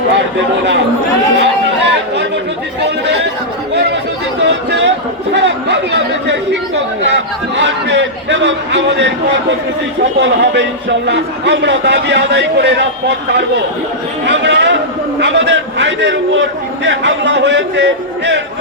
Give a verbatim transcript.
আর দেব না। কর্মসূচি চলবে, কর্মসূচি চলছে, সারা বাংলাদেশের শিক্ষকরা আসবে এবং আমাদের কর্মসূচি সফল হবে ইনশাল্লাহ। আমরা দাবি আদায় করে রাজপথ ছাড়বো। আমরা আমাদের ভাইদের উপর যে হামলা হয়েছে এর